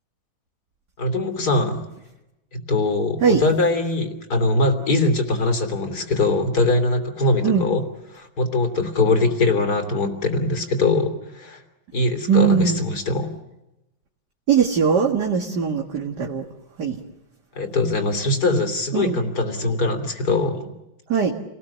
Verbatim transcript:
あの、ともこさん、えっと、おはい。互い、あの、まあ、以前ちょっと話したと思うんですけど、お互いのなんか好みとかをうん。もっともっと深掘りできればなと思ってるんですけど、いいですうかなんか質ん。問しても。いいですよ。何の質問が来るんだろう。はい。ありがとうございます。そしたら、すごい簡うん。単な質問からなんですけど、はい。